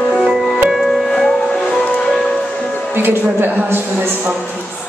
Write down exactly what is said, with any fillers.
We could do a bit of hush for this one, please.